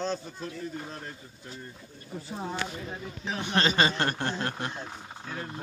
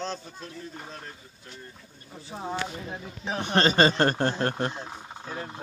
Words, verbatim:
Kursana arkada bekliyorum.